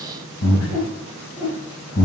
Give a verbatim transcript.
(no speech)